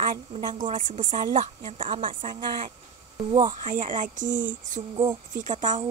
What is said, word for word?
kerajaan menanggung rasa bersalah yang tak amat sangat. Wah, hayat lagi. Sungguh Fika tahu